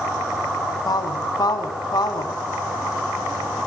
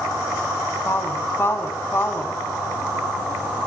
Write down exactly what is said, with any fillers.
Paulo, Paulo, Paulo.